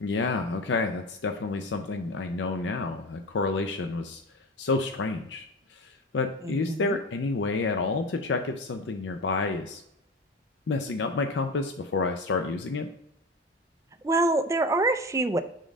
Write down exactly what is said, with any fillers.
Yeah, okay, that's definitely something I know now. The correlation was so strange. But is hmm there any way at all to check if something nearby is messing up my compass before I start using it? Well, there are a few ways.